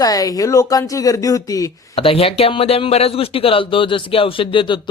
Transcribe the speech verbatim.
बघताय हे लोकांची गर्दी होती. आता ह्या कॅम्प मध्ये आम्ही बऱ्याच गोष्टी करालतो, जसं की औषध देत होतो.